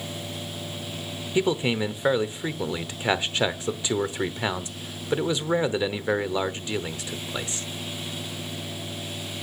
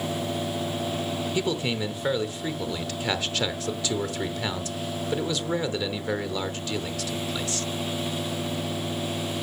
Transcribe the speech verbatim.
People came in fairly frequently to cash checks of two or three pounds, but it was rare that any very large dealings took place.